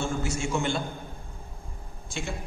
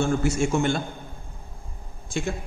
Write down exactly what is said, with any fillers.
Rupees ए को मिला, ठीक है।